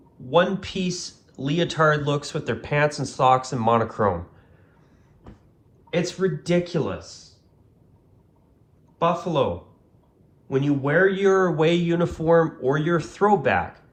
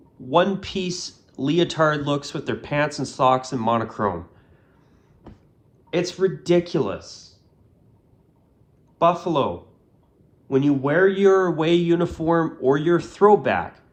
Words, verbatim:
one-piece leotard looks with their pants and socks in monochrome. It's ridiculous. Buffalo, when you wear your away uniform or your throwback,